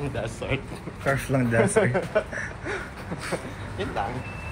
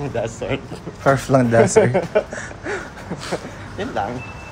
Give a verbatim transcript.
Dancer. First lang dancer. Yun lang.